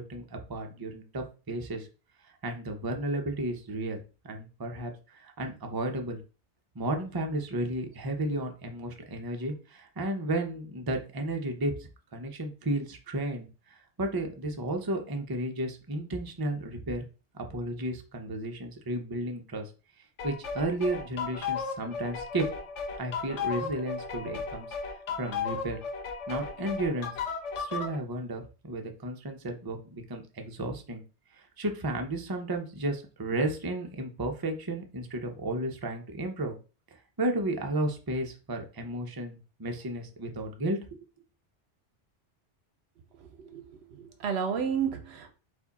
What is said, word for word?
drifting apart during tough phases, and the vulnerability is real and perhaps unavoidable. Modern families rely heavily on emotional energy, and when that energy dips, connection feels strained. But uh, this also encourages intentional repair, apologies, conversations, rebuilding trust, which earlier generations sometimes skipped. I feel resilience today comes from repair, not endurance. Still, I wonder whether constant self work becomes exhausting. Should families sometimes just rest in imperfection instead of always trying to improve? Where do we allow space for emotion, messiness without guilt? Allowing